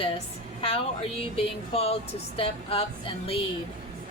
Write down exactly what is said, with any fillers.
This. How are you being called to step up and lead?